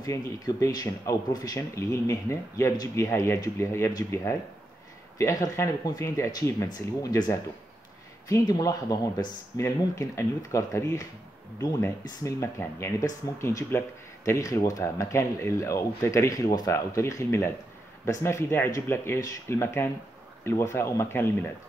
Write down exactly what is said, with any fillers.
في عندي occupation او profession اللي هي المهنه، يا بجيب لي هاي يا بجيب لي هاي يا بجيب لي هاي. في اخر خانه بيكون في عندي achievements اللي هو انجازاته. في عندي ملاحظه هون بس، من الممكن ان يذكر تاريخ دون اسم المكان، يعني بس ممكن يجيب لك تاريخ الوفاه، مكان او تاريخ الوفاه او تاريخ الميلاد، بس ما في داعي يجيب لك ايش؟ المكان الوفاه او مكان الميلاد.